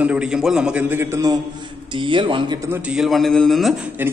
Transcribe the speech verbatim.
കണ്ടുപിടിക്കുമ്പോൾ നമുക്ക് എന്ത് കിട്ടുന്നു? ടി എൽ വൺ കിട്ടുന്നു. ടി എൽ വണ്ണിൽ നിന്ന് എനിക്ക്